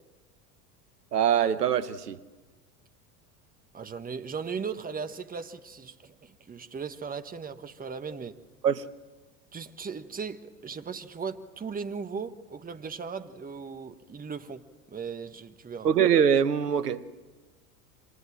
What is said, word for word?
Ah, elle est pas mal celle-ci. Ah, j'en ai, j'en ai une autre, elle est assez classique. Si je, tu- tu- je te laisse faire la tienne et après je ferai la mienne. Mais Ouais, je- tu, tu- tu sais, je sais pas si tu vois, tous les nouveaux au club de charade, euh, ils le font. Mais tu, tu verras. Ok, ok, ok, ok.